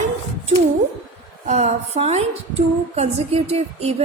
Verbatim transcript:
Find two, uh, find two consecutive events